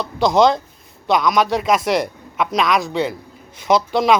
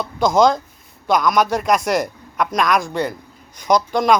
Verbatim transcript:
সত্য হয় তো আমাদের কাছে আপনি আসবেন, সত্য না